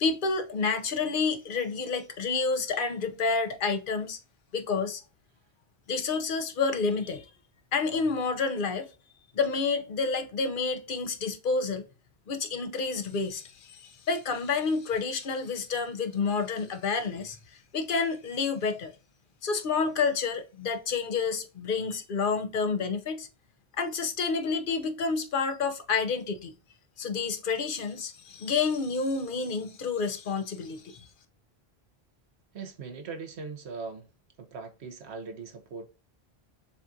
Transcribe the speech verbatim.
People naturally re- like reused and repaired items because resources were limited, and in modern life they made they like they made things disposal, which increased waste. By combining traditional wisdom with modern awareness, we can live better. So small culture that changes brings long term benefits, and sustainability becomes part of identity. So these traditions gain new meaning through responsibility. Yes, many traditions um, practice already support